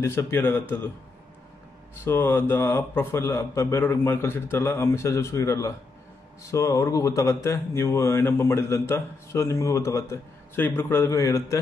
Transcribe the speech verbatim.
Disappear ಆಗುತ್ತೆ ಅದು. So ಅದು ಆ ಪ್ರೊಫೈಲ್ ಬೇರೆಯವ್ರಿಗೆ ಮಾಡಿ ಕಳಿಸಿರ್ತಾರಲ್ಲ, ಆ ಮೆಸೇಜಸ್ಸು ಇರಲ್ಲ. ಸೊ ಅವ್ರಿಗೂ ಗೊತ್ತಾಗುತ್ತೆ ನೀವು ಏನಪ್ಪ ಮಾಡಿದ್ರಿ ಅಂತ. ಸೊ ನಿಮಗೂ ಗೊತ್ತಾಗುತ್ತೆ. ಸೊ ಇಬ್ರು ಕೂಡ ಇರುತ್ತೆ.